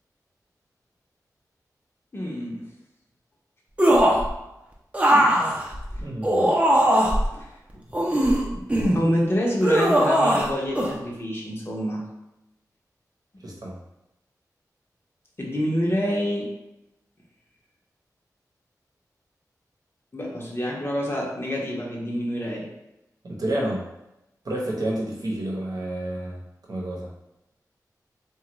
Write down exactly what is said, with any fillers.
음. Ah! Oh! Um. Aumenterei sicuramente la mia voglia di sacrifici, insomma. Ci sta. E diminuirei... Beh, posso dire anche una cosa negativa che diminuirei. In teoria no, però effettivamente è difficile come, come cosa.